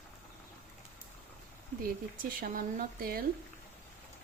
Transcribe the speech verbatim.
দিয়ে দিচ্ছি সামান্য তেল।